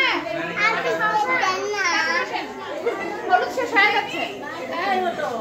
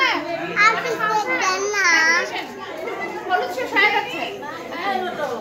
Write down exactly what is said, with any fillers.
হলুদ শেষ হয়ে যাচ্ছে।